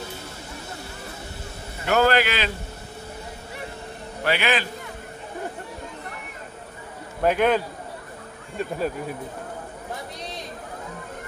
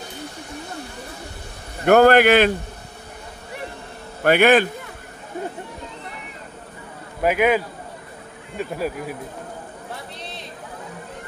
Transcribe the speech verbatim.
Go, Michael. Michael. Michael. Hindi pa natin hindi.